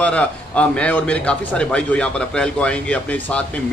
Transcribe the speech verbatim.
पर आ, मैं और मेरे काफ़ी सारे भाई जो यहाँ पर अप्रैल को आएंगे अपने साथ में